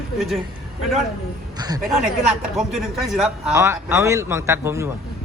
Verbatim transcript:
จริงๆไปนอนไปนอนไหนกีฬาตัดผมตัวหนึ่งใช่สิครับเอาเอามีหมองตัดผมอยู่